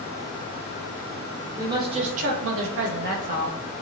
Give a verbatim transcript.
We must just chuck Mother's present, that's all.